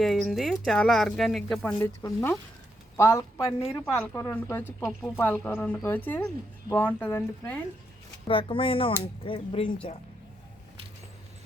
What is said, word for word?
అయింది. చాలా ఆర్గానిక్గా పండించుకుంటున్నాం. పాలక పన్నీరు పాలకూర వండుకోవచ్చు, పప్పు పాలకూర వండుకోవచ్చు, బాగుంటుందండి ఫ్రెండ్స్. రకమైన వంకాయ బ్రింజాల్